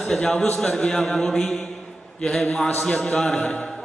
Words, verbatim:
तजावुज़ कर गया वो भी जो है मासियतकार है।